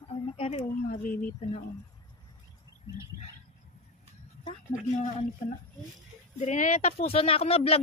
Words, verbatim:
Oh, nag-ari oh, mga baby pa na oh. Ah, mag na ano pa na. Dire na natapuso na ako na vlog.